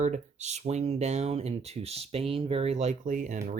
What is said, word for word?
swing down into Spain, very likely, and